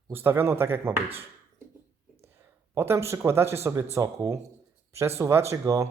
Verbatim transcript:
ustawioną tak, jak ma być. Potem przykładacie sobie cokół, przesuwacie go